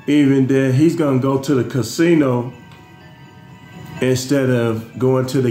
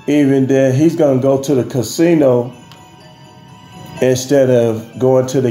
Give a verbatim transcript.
even then he's going to go to the casino instead of going to the